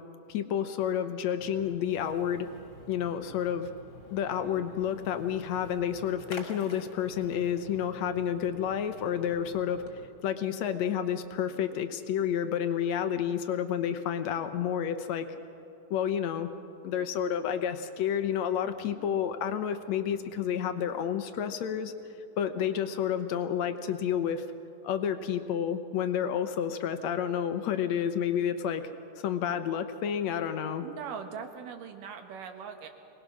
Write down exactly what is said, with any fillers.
people sort of judging the outward, you know, sort of the outward look that we have, and they sort of think, you know, this person is, you know, having a good life, or they're sort of, like you said, they have this perfect exterior, but in reality, sort of when they find out more, it's like, well, you know, they're sort of, I guess, scared. You know, a lot of people, I don't know if maybe it's because they have their own stressors, but they just sort of don't like to deal with other people when they're also stressed. I don't know what it is. Maybe it's like some bad luck thing. I don't know. No, definitely not bad luck.